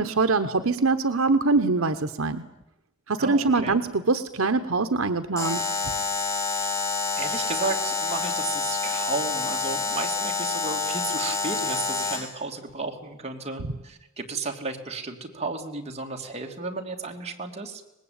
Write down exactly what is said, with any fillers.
Freude an Hobbys mehr zu haben, können Hinweise sein. Hast du denn Oh, schon mal okay. ganz bewusst kleine Pausen eingeplant? Ehrlich gesagt mache ich das jetzt kaum. Also meist merke ich sogar viel zu spät erst, dass ich eine Pause gebrauchen könnte. Gibt es da vielleicht bestimmte Pausen, die besonders helfen, wenn man jetzt angespannt ist?